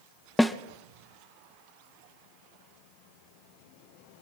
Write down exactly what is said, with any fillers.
(no speech)